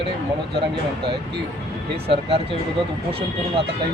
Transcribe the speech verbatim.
मनोज जरांगे म्हणतायत की हे सरकारच्या विरोधात उपोषण करून आता काही